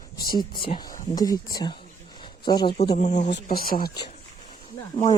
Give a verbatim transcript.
В сітці. Дивіться. Зараз будемо його спасати.